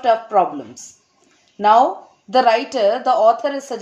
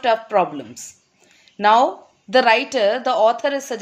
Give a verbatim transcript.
tough problems. Now, the writer, the author is suggesting